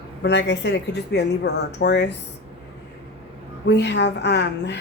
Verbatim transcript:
But like I said, it could just be a Libra or a Taurus. We have um,